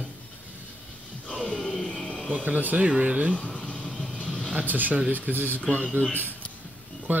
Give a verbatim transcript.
What can I say, really? I had to show this because this is quite a good, quite